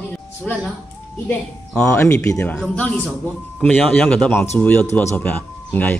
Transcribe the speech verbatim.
输了咯，一百。哦，一米币对吧？龙岗里少不？咁么养养搿只房租要多少钞票啊？应该。